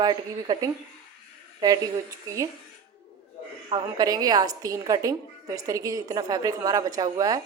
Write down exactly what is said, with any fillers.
White की भी cutting ready हो चुकी है। अब हम करेंगे आस्तीन कटिंग। तो इस तरीके से इतना फैब्रिक हमारा बचा हुआ है।